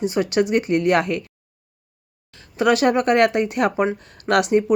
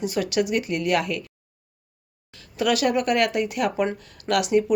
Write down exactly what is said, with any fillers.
स्वच्छच घेतलेली आहे। तर अशा प्रकारे आता इथे आपण नाचणी